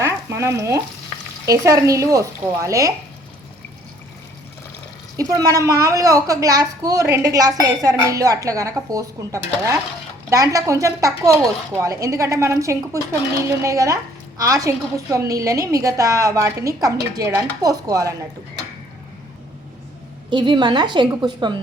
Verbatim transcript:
మనము ఎసరు నీళ్ళు పోసుకోవాలి. ఇప్పుడు మనం మామూలుగా ఒక గ్లాసుకు రెండు గ్లాసులు ఎసరు నీళ్ళు అట్లా కనుక పోసుకుంటాం కదా, దాంట్లో కొంచెం తక్కువ పోసుకోవాలి. ఎందుకంటే మనం శంకు పుష్పం నీళ్ళు ఉన్నాయి కదా, ఆ శంకు పుష్పం నీళ్ళని మిగతా వాటిని కంప్లీట్ చేయడానికి పోసుకోవాలన్నట్టు. ఇవి మన శంకు పుష్పం